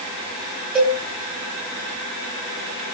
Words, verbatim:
(no speech)